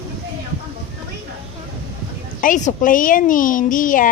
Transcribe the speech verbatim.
Ay, sukli yan eh. Hindi yan.